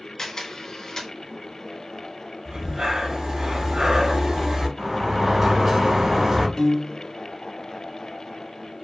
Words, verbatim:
(no speech)